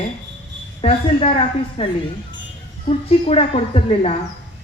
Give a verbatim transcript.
ತಹಸೀಲ್ದಾರ್ ಆಫೀಸ್ನಲ್ಲಿ ಕುರ್ಚಿ ಕೂಡ ಕೊಡ್ತಿರ್ಲಿಲ್ಲ.